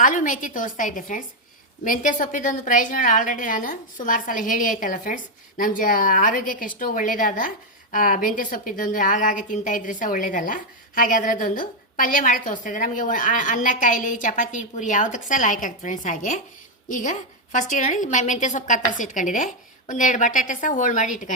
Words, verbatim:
ಆಲೂ ಮೇಥಿ ತೋರಿಸ್ತಾ ಇದ್ದೆ ಫ್ರೆಂಡ್ಸ್. ಮೆಂತ್ಯ ಸೊಪ್ಪಿದೊಂದು ಪ್ರಯೋಜನ ಆಲ್ರೆಡಿ ನಾನು ಸುಮಾರು ಸಲ ಹೇಳಿ ಆಯ್ತಲ್ಲ ಫ್ರೆಂಡ್ಸ್. ನಮ್ಮ ಜ ಆರೋಗ್ಯಕ್ಕೆ ಎಷ್ಟೋ ಒಳ್ಳೇದಾದ ಮೆಂತ್ಯ ಸೊಪ್ಪಿದೊಂದು ಆಗಾಗ ತಿಂತಾ ಇದ್ರೆ ಸಹ ಒಳ್ಳೇದಲ್ಲ. ಹಾಗೆ ಅದರದ್ದೊಂದು ಪಲ್ಯ ಮಾಡಿ ತೋರಿಸ್ತಾ ಇದ್ದೆ. ನಮಗೆ ಅನ್ನ ಕಾಯಿಲೆ ಚಪಾತಿ ಪೂರಿ ಯಾವುದಕ್ಕೆ ಸಹ ಲಾಯ್ಕ್ ಆಗ್ತದೆ ಫ್ರೆಂಡ್ಸ್. ಹಾಗೆ ಈಗ ಫಸ್ಟಿಗೆ ನೋಡಿ ಮೆಂತ್ಯ ಸೊಪ್ಪು ಕತ್ತರಿಸಿ ಇಟ್ಕೊಂಡಿದೆ. ಒಂದೆರಡು ಬಟಾಟೆ ಸಹ ಹೋಳು ಮಾಡಿ ಇಟ್ಕೊಂಡಿದ್ದೆ.